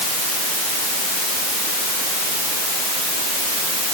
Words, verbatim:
(no speech)